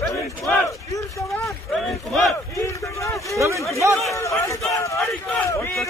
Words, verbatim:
प्रवीण कुमार वीर जवान प्रवीण कुमार वीर जवान प्रवीण कुमार